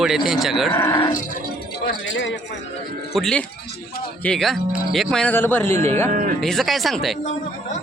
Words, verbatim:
पुढे त्यांच्याकडं कुठली हे का एक महिना झालं भरलेली आहे का ह्याचं काय सांगताय